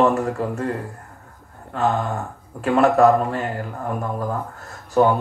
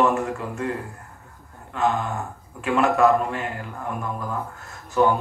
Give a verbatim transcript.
வந்ததுக்கு வந்து முக்கியமான காரணமே எல்லாம் வந்து அவங்க தான். ஸோ